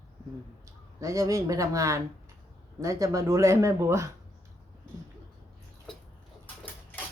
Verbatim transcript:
แล้วจะวิ่งไปทำงานแล้วจะมาดูแลแม่บัว